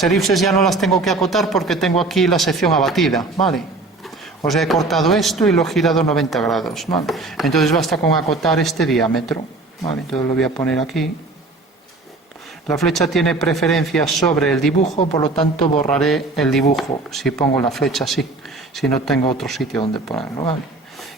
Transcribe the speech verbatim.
Las elipses ya no las tengo que acotar porque tengo aquí la sección abatida, ¿vale? O sea, he cortado esto y lo he girado noventa grados, ¿vale? Entonces basta con acotar este diámetro, ¿vale? Entonces lo voy a poner aquí. La flecha tiene preferencia sobre el dibujo, por lo tanto borraré el dibujo si pongo la flecha así, si no tengo otro sitio donde ponerlo, ¿vale?